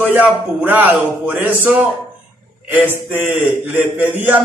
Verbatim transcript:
estoy apurado, por eso este, le pedí a